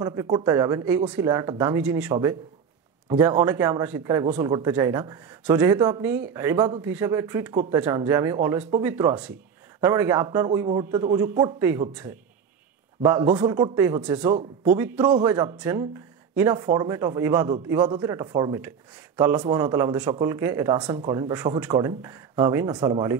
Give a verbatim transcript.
আপনি করতে যাবেন এই ওসিলা একটা দামি জিনিস হবে, যা অনেকে আমরা শীতকালে গোসল করতে চাই না। সো যেহেতু আপনি ইবাদত হিসেবে ট্রিট করতে চান যে আমি অলওয়েজ পবিত্র আছি, তার মানে কি আপনার ওই মুহূর্তে তো ওযু করতেই হচ্ছে বা গোসল করতেই হচ্ছে। সো পবিত্র হয়ে যাচ্ছেন ইন আ ফরম্যাট অফ ইবাদত, ইবাদতের একটা ফরম্যাটে। তো আল্লাহ সুবহানাহু ওয়া তাআলা আমাদের সকলকে এটা আসান করেন বা সহজ করেন। আমিন। আসসালামু আলাইকুম।